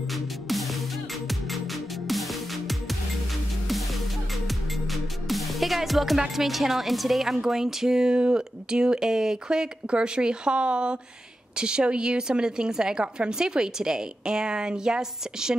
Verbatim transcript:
Hey guys, welcome back to my channel, and today I'm going to do a quick grocery haul to show you some of the things that I got from Safeway today. And yes, Chanel